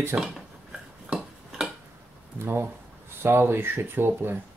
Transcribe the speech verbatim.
но сало еще теплое.